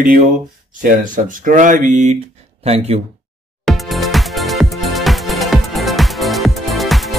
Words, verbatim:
video, share and subscribe it. Thank you.